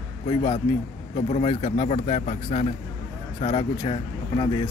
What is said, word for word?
कोई बात नहीं, कंप्रोमाइज़ करना पड़ता है, पाकिस्तान है, सारा कुछ है, अपना देश।